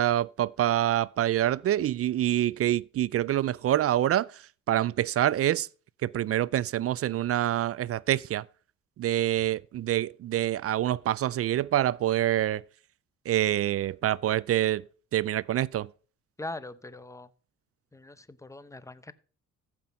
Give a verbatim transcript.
pa, pa, para ayudarte y, y, y, y creo que lo mejor ahora para empezar es que primero pensemos en una estrategia de, de, de algunos pasos a seguir para poder, eh, para poder te, terminar con esto. Claro, pero, pero no sé por dónde arrancar.